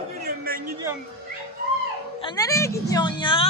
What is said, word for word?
Ben gidiyorum. Ya nereye gidiyorsun ya?